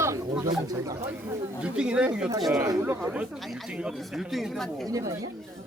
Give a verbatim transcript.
일 등이네. 일 등인데 뭐.